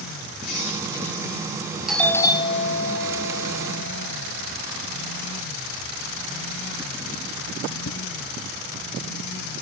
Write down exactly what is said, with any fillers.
(no speech)